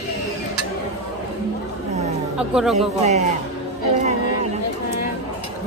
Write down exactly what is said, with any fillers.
Aku rogo kok.